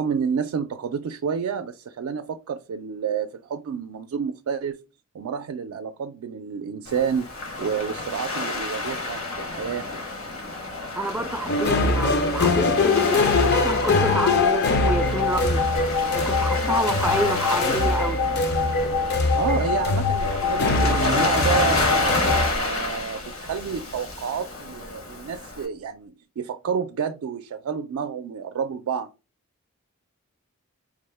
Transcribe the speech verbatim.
من الناس انتقدته شوية، بس خلاني أفكر في ال- في الحب من منظور مختلف، ومراحل العلاقات بين الإنسان و- والصراعات اللي بيواجهها في الحياة. انا برضه حبيت حبيت الفيلم جدا، خصوصا كنت مع يوسف وياسمين رأيي، كنت حاساها واقعية وحقيقية قوي. اه، هي عامة النوع ده بتخلي توقعات الناس يعني يفكروا بجد ويشغلوا دماغهم ويقربوا لبعض.